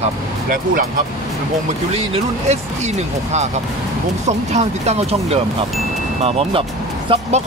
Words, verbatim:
ครับและคู่หลังครับลำโพง Mercury ในรุ่น เอส อี หนึ่งหกห้า ครับลำโพงสองทางติดตั้งเอาช่องเดิมครับมาพร้อมกับซับบ็อก